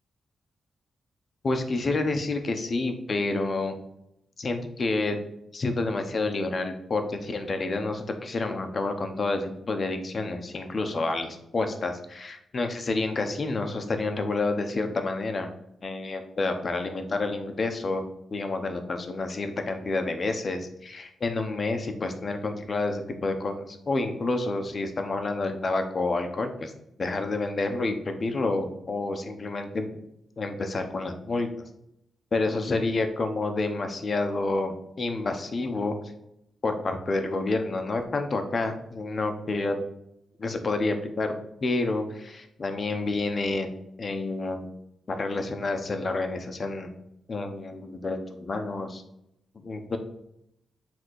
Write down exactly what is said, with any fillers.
Pues quisiera decir que sí, pero siento que he sido demasiado liberal, porque si en realidad nosotros quisiéramos acabar con todo ese tipo de adicciones, incluso a las apuestas, no existirían casinos o estarían regulados de cierta manera, eh, pa- para alimentar el ingreso, digamos, de las personas cierta cantidad de veces en un mes y pues tener controlado ese tipo de cosas. O incluso si estamos hablando del tabaco o alcohol, pues dejar de venderlo y prohibirlo o simplemente empezar con las multas. Pero eso sería como demasiado invasivo por parte del gobierno, no tanto acá, sino que, que se podría aplicar, pero también viene eh, a relacionarse la Organización eh, de Derechos Humanos,